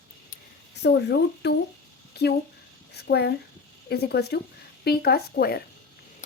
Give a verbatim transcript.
So root two q square is equals to p का square.